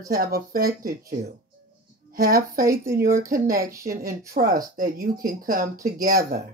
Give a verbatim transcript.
have affected you. Have faith in your connection and trust that you can come together.